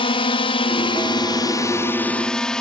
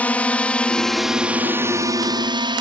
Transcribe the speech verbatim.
(no speech)